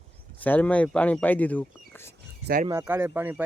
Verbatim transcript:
ઝારમાં પાણી પાઈ દીધું. ઝારમાં કાળે પાણી પાઈ